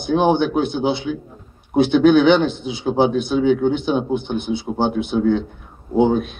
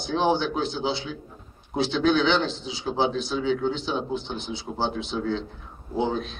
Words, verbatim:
Svi ovde koji ste došli, koji ste bili verni Socijalističkoj partiji Srbije, koji niste napustili Socijalističku partiju Srbije u ovih